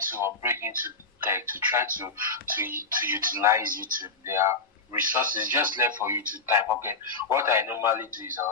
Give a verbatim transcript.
to or break into tech to try to to to utilize YouTube. Their resources just left for you to type. Okay, what I normally do is